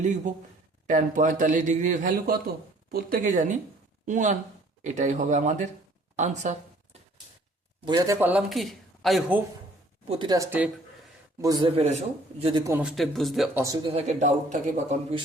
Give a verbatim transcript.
লিখব। ট্যান পঁয়তাল্লিশ ডিগ্রির ভ্যালু কত? প্রত্যেকে জানি ওয়ান। এটাই হবে আমাদের আনসার। বোঝাতে পারলাম কি? আই হোপ প্রতিটা স্টেপ বুঝতে পেরেছো। যদি কোনো স্টেপ বুঝতে অসুবিধা থাকে, ডাউট থাকে বা কনফিউশন